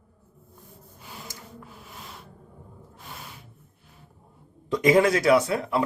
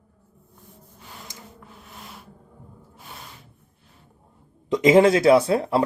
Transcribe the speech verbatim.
তো এখানে যেটা আছে আমরা